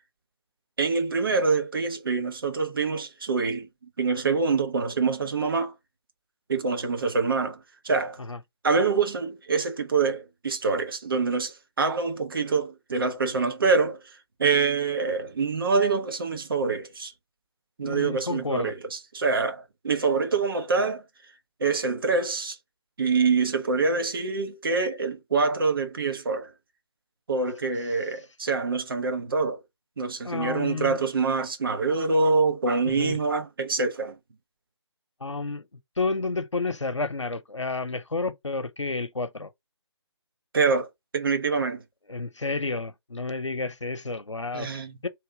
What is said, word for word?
En el primero de P S P nosotros vimos su hijo. En el segundo conocimos a su mamá y conocimos a su hermano. O sea, Ajá. a mí me gustan ese tipo de historias donde nos habla un poquito de las personas, pero eh, no digo que son mis favoritos. No digo que son mis favoritos. O sea, mi favorito como tal es el tres y se podría decir que el cuatro de P S cuatro. Porque, o sea, nos cambiaron todo. Nos enseñaron um, tratos más maduros, con un hijo, etcétera. Um, ¿Tú en dónde pones a Ragnarok? ¿Uh, ¿Mejor o peor que el cuatro? Peor, definitivamente. En serio, no me digas eso, wow.